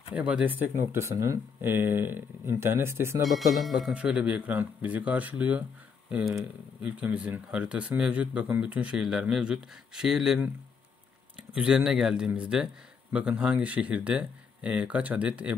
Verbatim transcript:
EBA destek noktasının e, internet sitesine bakalım. Bakın şöyle bir ekran bizi karşılıyor. E, ülkemizin haritası mevcut. Bakın bütün şehirler mevcut. Şehirlerin üzerine geldiğimizde bakın hangi şehirde e, kaç adet EBA